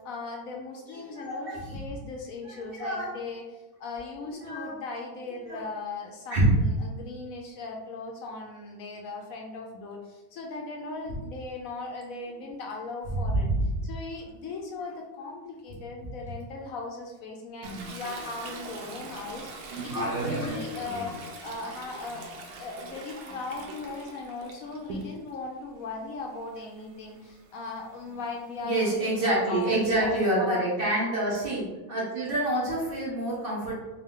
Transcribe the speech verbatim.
uh, the Muslims and all face this issues. Like they uh, used to tie their uh, some uh, greenish uh, clothes on their uh, front of door, so that and all they not uh, they didn't allow for it. So i- these are the complicated the rental houses facing, and we are having the own house. It's a very uh, uh, ha- uh, uh, very proud to us, and also we didn't want to worry about anything uh, um, while we are Yes, in this exactly, house. exactly. You are For correct. And uh, see, uh, children also feel more comfort